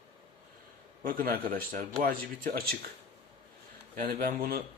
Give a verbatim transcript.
Bakın arkadaşlar, bu I G B T açık. Yani ben bunu